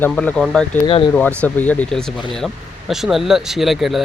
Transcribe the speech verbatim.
നമ്പറിൽ കോൺടാക്ട് ചെയ്യുക, അല്ലെങ്കിൽ വാട്സപ്പ് ചെയ്യുക, ഡീറ്റെയിൽസ് പറഞ്ഞുതരാം. പക്ഷേ നല്ല ശീലമൊക്കെ ഉള്ളത്.